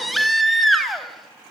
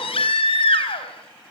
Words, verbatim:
(no speech)